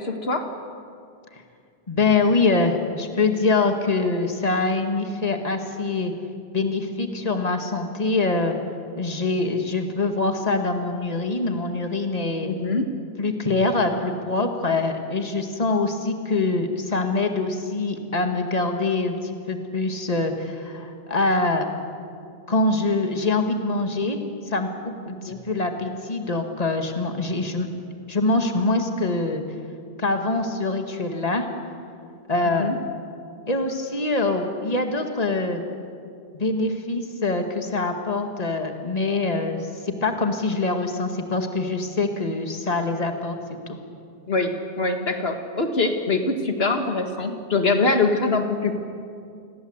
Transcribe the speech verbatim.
sur toi? Ben oui, euh, je peux dire que ça a un effet assez bénéfique sur ma santé. Euh, j'ai, je peux voir ça dans mon urine. Mon urine est Mhm. plus claire, euh, plus propre. euh, et je sens aussi que ça m'aide aussi à me garder un petit peu plus euh, à- quand je, j'ai envie de manger, ça me coupe un petit peu l'appétit. Donc, euh, je, man- j'ai- je, je mange moins que, qu'avant ce rituel-là. Euh, Mhm. et aussi, euh, il y a d'autres euh, bénéfices euh, que ça apporte, euh, mais euh, c'est pas comme si je les ressens, c'est parce que je sais que ça les apporte, c'est tout. Oui, oui, d'accord. Ok, bah écoute, super intéressant. Je regarderai à l'ocra d'un peu plus